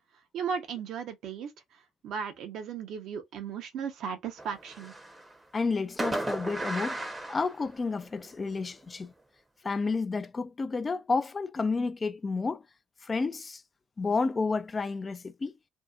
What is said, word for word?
You might enjoy the taste, but it doesn't give you emotional satisfaction. And let's not forget about how cooking affects relationship. Families that cook together often communicate more, friends bond over trying recipe,